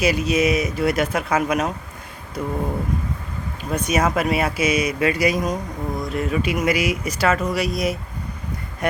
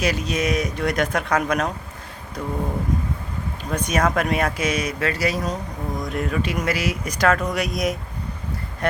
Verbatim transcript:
के लिए जो है दस्तरखान बनाऊं। तो बस यहाँ पर मैं आके बैठ गई हूँ और रूटीन मेरी स्टार्ट हो गई है।